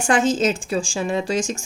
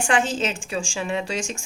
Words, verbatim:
ऐसा ही eighth question है। तो ये सिक्स